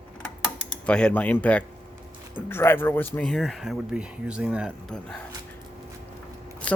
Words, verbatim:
If I had my impact driver with me here, I would be using that, but